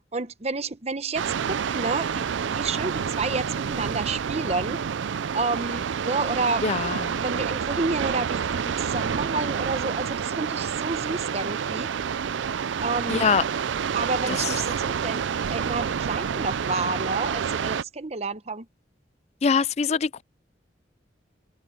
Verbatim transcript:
Und wenn ich, wenn ich jetzt gucke, ne, wie, wie schön die zwei jetzt miteinander spielen, ähm, ne, oder ja. wenn wir irgendwo hingehen oder wie, wie die zusammen malen oder so, also das finde ich so süß irgendwie. Ähm, ja. Aber wenn ich mich so zurückdenke, ey, mal wie klein die noch war, ne, als wir uns kennengelernt haben. Ja, ist wie so die